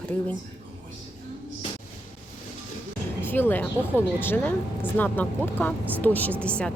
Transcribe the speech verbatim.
гривень. Філе охолоджене, знатна курка сто шістдесят